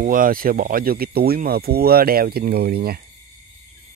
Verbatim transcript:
Phú sẽ bỏ vô cái túi mà Phú đeo trên người này nha.